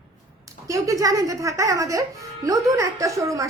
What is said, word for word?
কেউ কি জানেন যে ঢাকায় আমাদের নতুন একটা শোরুম